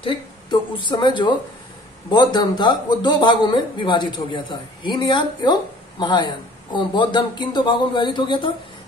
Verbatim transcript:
ठीक। तो उस समय जो बौद्ध धर्म था वो दो भागों में विभाजित हो गया था, हीनयान एवं महायान। और बौद्ध धर्म किन दो भागों में विभाजित हो गया था,